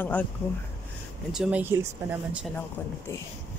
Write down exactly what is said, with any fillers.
Ako, medyo may heels pa naman siya ng konti.